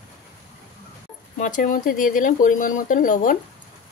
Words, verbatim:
মাছের মধ্যে দিয়ে দিলাম পরিমাণ মতন লবণ।